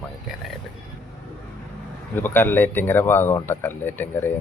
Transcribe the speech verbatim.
വാങ്ങിക്കാനായിട്ട്. ഇതിപ്പോൾ കല്ലേറ്റിങ്കര ഭാഗമുണ്ട്. കല്ലേറ്റിങ്കരയിൽ